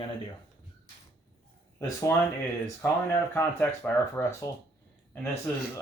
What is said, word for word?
Gonna do. This one is Calling Out of Context by Arthur Russell, and this is